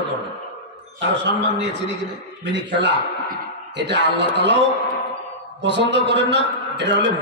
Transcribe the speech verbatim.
তার সম্মান নিয়ে চিনি কিনে মিনি খেলা, এটা আল্লাহ তাআলাও পছন্দ করেন না। এটা হলে